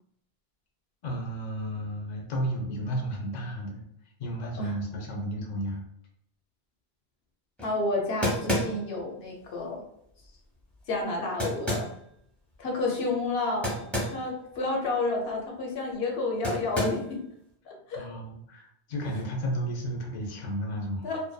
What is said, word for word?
呃，都有，有那种很大的，也有那种小小的绿头鸭。啊，我家最近有那个加拿大鹅，它可凶了，它不要招惹它，它会像野狗一样咬你。啊，就感觉它战斗力是不是特别强的那种？它